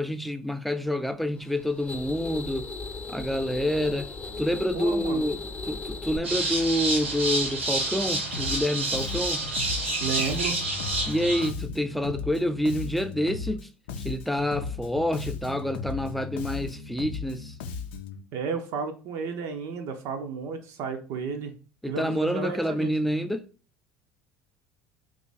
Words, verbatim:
A gente marcar de jogar pra gente ver todo mundo, a galera. Tu lembra do. Tu, tu, tu lembra do, do, do Falcão? Do Guilherme Falcão? Lembro. E aí, tu tem falado com ele? Eu vi ele um dia desse. Ele tá forte e tal, agora tá numa vibe mais fitness. É, eu falo com ele ainda, falo muito, saio com ele. Ele tá namorando com aquela menina ainda?